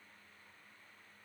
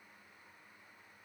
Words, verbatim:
(no speech)